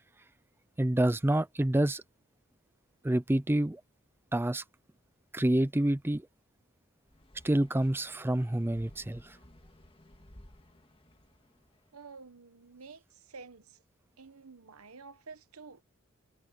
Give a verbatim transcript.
It does not it does repetitive task. Creativity still comes from human itself. Um, makes sense in my office too.